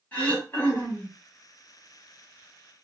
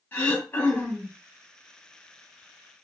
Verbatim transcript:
(no speech)